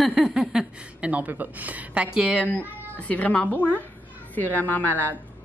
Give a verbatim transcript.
Mais non, on peut pas. Fait que euh, c'est vraiment beau, hein? C'est vraiment malade.